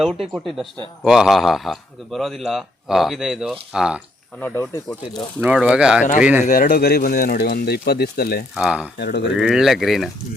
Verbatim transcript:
ಡೌಟಿ ಕೊಟ್ಟಿದ್ದಷ್ಟೇ. ಓ ಹಾ ಹಾ ಹಾ ಇದು ಬರೋದಿಲ್ಲ ಹೋಗಿದೆ ಇದು ಹಾ ಅನ್ನೋ ಡೌಟಿ ಕೊಟ್ಟಿದ್ದು. ನೋಡುವಾಗ ಗ್ರೀನ್ ಎರಡು ಗರಿ ಬಂದಿದೆ ನೋಡಿ ಒಂದು ಇಪ್ಪತ್ತು ದಿವಸದಲ್ಲಿ. ಹಾ ಎರಡು ಗರಿ ಒಳ್ಳೆ ಗ್ರೀನ್.